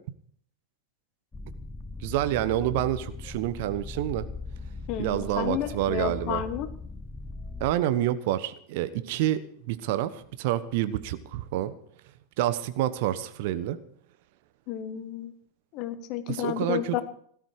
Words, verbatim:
Güzel yani onu ben de çok düşündüm kendim için de. Hmm. Biraz daha Sende vakti var miyop var galiba. mı? E, aynen miyop var. E, iki bir taraf, bir taraf bir buçuk falan. Bir de astigmat var sıfır virgül elli. Hmm. Evet, seninki Aslında o daha kadar biraz kötü. da.